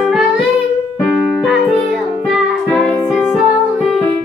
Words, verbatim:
(no speech)